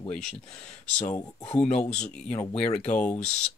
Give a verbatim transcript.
situation. So who knows, you know, where it goes